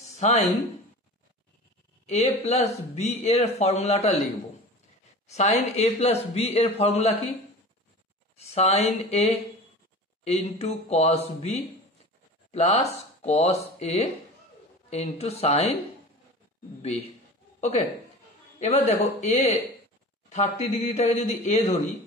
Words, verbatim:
Sign এ plus B এর ফর্মুলাটা লিখব। সাইন এ প্লাস বি এর ফর্মুলা কি? সাইন এ into cos B plus cos এ ইন্টু সাইন বি। ওকে, এবার দেখো এ থার্টি ডিগ্রিটাকে যদি এ ধরি